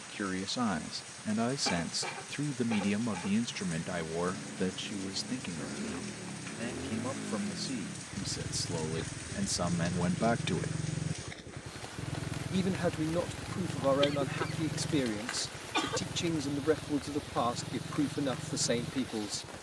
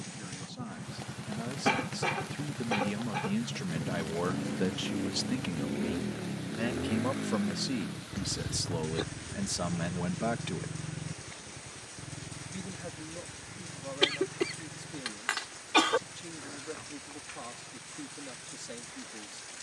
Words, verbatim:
curious eyes, and I sensed, through the medium of the instrument I wore, that she was thinking of me. "Men came up from the sea," he said slowly, "and some men went back to it. Even had we not proof of our own unhappy experience, the teachings and the records of the past give proof enough for sane peoples.